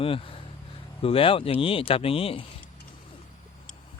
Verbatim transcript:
ดูแล้วอย่างนี้จับอย่างนี้